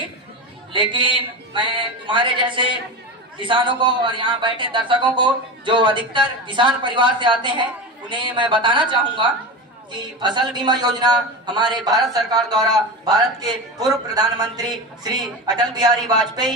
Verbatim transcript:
लेकिन मैं तुम्हारे जैसे किसानों को और यहाँ बैठे दर्शकों को जो अधिकतर किसान परिवार से आते हैं उन्हें मैं बताना चाहूँगा कि फसल बीमा योजना हमारे भारत सरकार द्वारा भारत के पूर्व प्रधानमंत्री श्री अटल बिहारी वाजपेयी